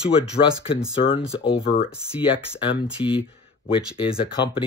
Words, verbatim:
to address concerns over C X M T, which is a company